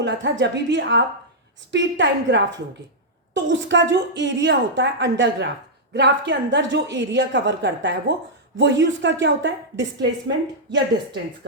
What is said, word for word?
बोला था जब भी आप स्पीड टाइम ग्राफ लोगे तो उसका जो एरिया होता है अंडर ग्राफ, ग्राफ के अंदर जो एरिया कवर करता है वो वही उसका क्या होता है, डिस्प्लेसमेंट या डिस्टेंस का